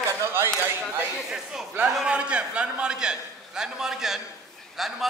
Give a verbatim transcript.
ആയി ആയി ആയി പ്ലാൻ മാറിക്കാൻ പ്ലാൻ മാറിക്കാൻ പ്ലാൻ മാറിക്കാൻ പ്ലാൻ